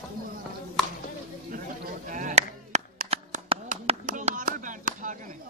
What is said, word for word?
मार बैंड उठा के